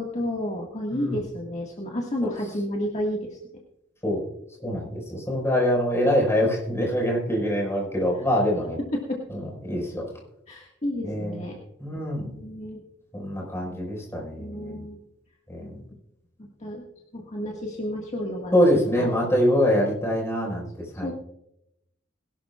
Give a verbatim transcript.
ど。あ、いいでうん。すね。その朝のそうっす。始まりがいいですね。そう、そうなんですよ。その代わり、あの、えらい早く出かけなきゃいけないのがあるけど、まあ、でもね、うん、いいですよ。いいですねね。うえん。ーそんな感じでしたね。うんえーまたお話ししましょう、ヨガのそうですね。またヨガやりたいな、なんて、はい。そう